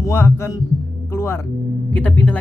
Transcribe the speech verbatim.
semua akan keluar. Kita pindah lagi.